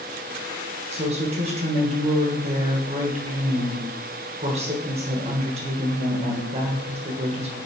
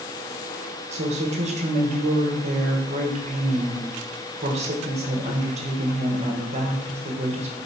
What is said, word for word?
So Sir Tristram endured there great pain, for sickness had undertaken him, and that was the greatest